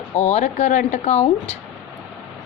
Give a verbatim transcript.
or a current account?